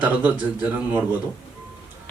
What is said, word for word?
ಥರದ ಜನ ನೋಡ್ಬೋದು.